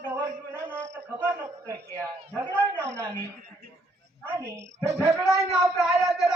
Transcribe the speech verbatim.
गवरजूना तर खबर नको करक्या झगडा नाव नामी आणि झगडा नाव काय